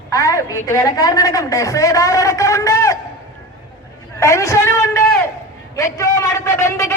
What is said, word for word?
ആ വീട്ടുവേലക്കാരനടക്കം ഡെസ്വേദാറടക്കമുണ്ട്, പെൻഷനുമുണ്ട്, ഏറ്റവും അടുത്ത ബന്ധുക്കൾ